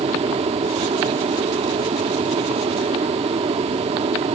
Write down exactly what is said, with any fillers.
(no speech)